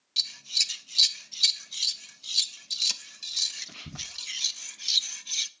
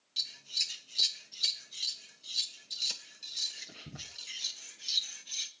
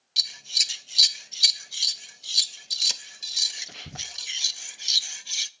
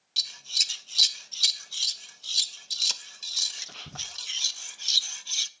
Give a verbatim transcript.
(no speech)